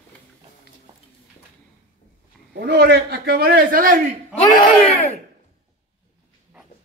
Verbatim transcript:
Onore a Cavaliere Salevi! Onore!